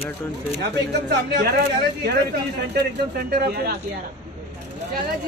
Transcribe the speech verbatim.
यहाँ पे एकदम सामने सेंटर एकदम सेंटर आप